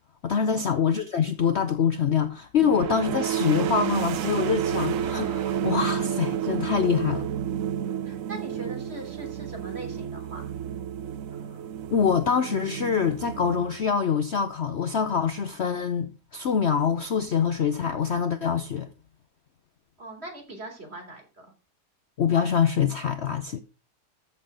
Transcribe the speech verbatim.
我当时在想，我这得是多大的工程量？因为我当时在学画画嘛，所以我就想，哇塞，真的太厉害了。那你学的是是是什么类型的画？我当时是在高中是要有校考的，我校考是分素描、速写和水彩，我三个都要学。哦，那你比较喜欢哪一个？我比较喜欢水彩垃圾。